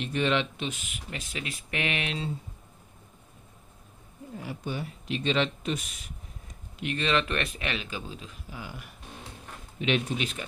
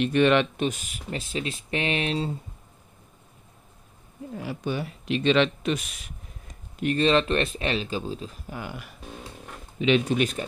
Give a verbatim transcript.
tiga ratus Mercedes-Benz apa tiga ratus tiga ratus S L ke apa tu. Ha. Dia tulis kat